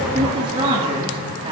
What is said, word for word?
Muito estranho.